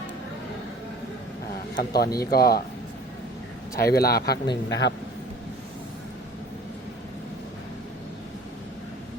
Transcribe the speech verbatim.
ขั้นตอนนี้ก็ใช้เวลาพักหนึ่งนะครับ